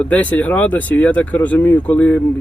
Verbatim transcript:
десять градусів, я так розумію, коли